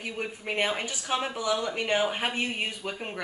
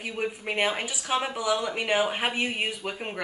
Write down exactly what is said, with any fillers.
you would for me now, and just comment below, let me know, have you used Wickham Grip?